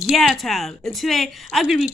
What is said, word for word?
Yeah, time. And today I'm gonna be